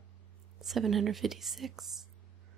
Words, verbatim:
seven hundred fifty-six,